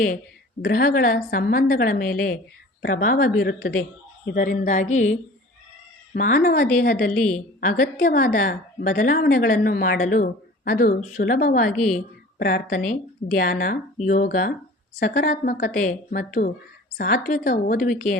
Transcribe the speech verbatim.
ಗ್ರಹಗಳ ಸಂಬಂಧಗಳ ಮೇಲೆ ಪ್ರಭಾವ ಬೀರುತ್ತದೆ. ಇದರಿಂದಾಗಿ ಮಾನವ ದೇಹದಲ್ಲಿ ಅಗತ್ಯವಾದ ಬದಲಾವಣೆಗಳನ್ನು ಮಾಡಲು ಅದು ಸುಲಭವಾಗಿ ಪ್ರಾರ್ಥನೆ, ಧ್ಯಾನ, ಯೋಗ, ಸಕಾರಾತ್ಮಕತೆ ಮತ್ತು ಸಾತ್ವಿಕ ಓದುವಿಕೆಯನ್ನು